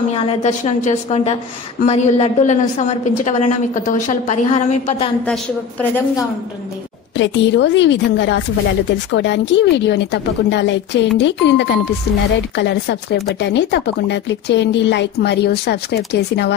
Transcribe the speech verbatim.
మీ ఆలయ దర్శనం చేసుకుంటా మరియు లడ్డూలను సమర్పించడం వలన మీకు దోషాలు పరిహారం అయిపోతే అంత శుభప్రదంగా ఉంటుంది. ప్రతిరోజు ఈ విధంగా రాశి ఫలాలు తెలుసుకోవడానికి వీడియోని తప్పకుండా లైక్ చేయండి. క్రింద కనిపిస్తున్న రెడ్ కలర్ సబ్స్క్రైబ్ బటన్ ని తప్పకుండా క్లిక్ చేయండి. లైక్ మరియు సబ్స్క్రైబ్ చేసిన